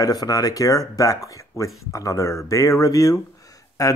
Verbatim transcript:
Hi, the Fanatic here, back with another beer review. And